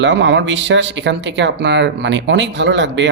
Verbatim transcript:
আমার বিশ্বাস এখান থেকে আপনার মানে অনেক ভালো লাগবে।